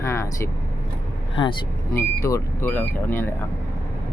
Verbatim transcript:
ห้าสิบห้าสิบนี่ตู้ตู้เราแถวนี้แหละครับ